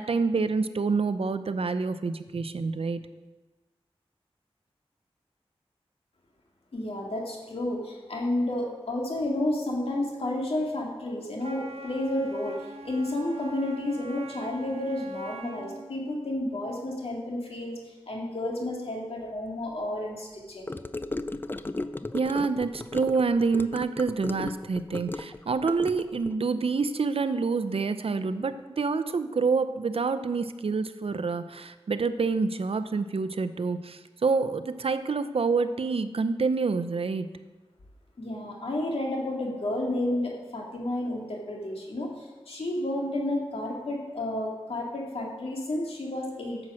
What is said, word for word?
Time parents don't know about the value of education, right? Yeah, that's true. And uh, also, you know, sometimes cultural factories, you know, plays a role. In some communities, you know, child labor is normalized. People think boys must help in fields and girls must help at home or, or in stitching. Yeah, that's true, and the impact is devastating. Not only do these children lose their childhood, but they also grow up without any skills for uh, better paying jobs in future too. So the cycle of poverty continues, right? Yeah, I read about a girl named Fatima in Uttar Pradesh. You know, she worked in a carpet uh, carpet factory since she was eight.